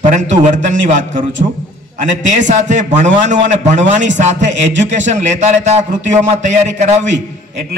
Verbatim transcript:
પરંતુ વર્તનની વાત કરું છું અને તે સાથે ભણવાનું અને ભણવાની સાથે એજ્યુકેશન લેતા લેતા આ કૃતિઓમાં તૈયારી કરાવવી એટલે